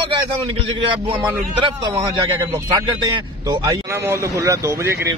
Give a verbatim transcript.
तो गाइस हम निकल चुके हैं अब मानूर की तरफ, तो वहाँ जाके अगर ब्लॉग स्टार्ट करते हैं। तो आइए ना, मॉल तो खुल रहा है दो बजे करीब,